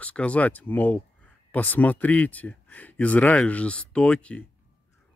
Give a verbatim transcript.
сказать, мол, посмотрите, Израиль жестокий,